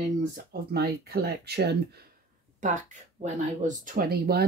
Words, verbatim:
things of my collection back when I was twenty-one.